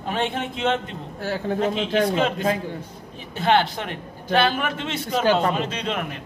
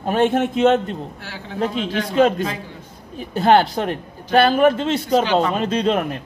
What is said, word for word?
আমরা এখানে কিউআর দিব নাকি স্কয়ার দিব হ্যাঁ সরি ট্রায়াঙ্গুলার দিব স্কয়ার পাবো মানে দুই ধরনের